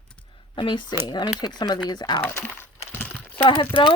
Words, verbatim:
Let me see. Let me take some of these out. So I had thrown